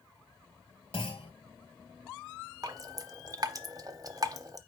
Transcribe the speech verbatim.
(no speech)